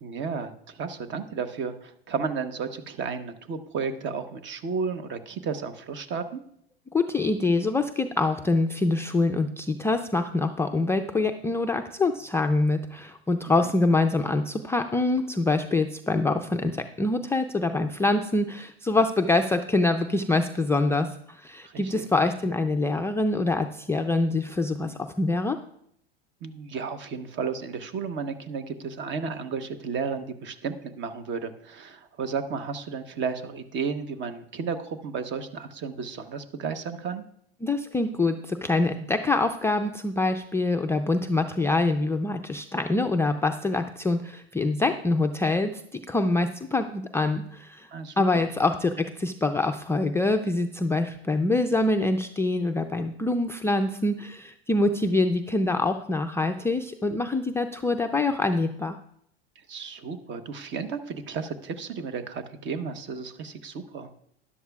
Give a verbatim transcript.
Ja, klasse, danke dir dafür. Kann man denn solche kleinen Naturprojekte auch mit Schulen oder Kitas am Fluss starten? Gute Idee, sowas geht auch, denn viele Schulen und Kitas machen auch bei Umweltprojekten oder Aktionstagen mit. Und draußen gemeinsam anzupacken, zum Beispiel jetzt beim Bau von Insektenhotels oder beim Pflanzen, sowas begeistert Kinder wirklich meist besonders. Gibt es Richtig. bei euch denn eine Lehrerin oder Erzieherin, die für sowas offen wäre? Ja, auf jeden Fall. Also in der Schule meiner Kinder gibt es eine engagierte Lehrerin, die bestimmt mitmachen würde. Aber sag mal, hast du denn vielleicht auch Ideen, wie man Kindergruppen bei solchen Aktionen besonders begeistern kann? Das klingt gut. So kleine Entdeckeraufgaben zum Beispiel oder bunte Materialien wie bemalte Steine oder Bastelaktionen wie Insektenhotels, die kommen meist super gut an. Ah, Aber super. jetzt auch direkt sichtbare Erfolge, wie sie zum Beispiel beim Müllsammeln entstehen oder beim Blumenpflanzen, die motivieren die Kinder auch nachhaltig und machen die Natur dabei auch erlebbar. Super. Du, vielen Dank für die klasse Tipps, die du mir da gerade gegeben hast. Das ist richtig super.